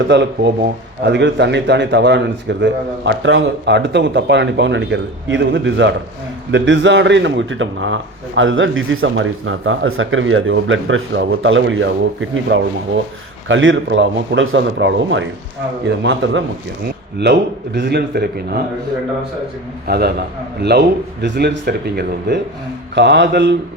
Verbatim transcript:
எடுத்தாலும் கோபம், அதுக்கு தன்னைத்தானே தவறாக நினச்சிக்கிறது, அற்றவங்க அடுத்தவங்க தப்பாக நினைப்பாங்கன்னு நினைக்கிறது, இது வந்து டிஸார்டர். இந்த டிஸார்டரையும் நம்ம விட்டுட்டோம்னா அதுதான் டிசீஸாக மாறிடுச்சுனா தான் அது சர்க்கரை வியாதியோ, பிளட் ப்ரெஷராகவோ, தலைவலியாவோ, கிட்னி ப்ராப்ளமாகவோ, கல்லீரல் ப்ராப்ளமோ, குடல் சார்ந்த ப்ராப்ளமோ மாறிடும். இதை மாத்திரம் தான் முக்கியம். லவ் ரெசிலியன்ஸ் தெரப்பினா அதான் தான் லவ் ரெசிலியன்ஸ் தெரப்பிங்கிறது வந்து காதல்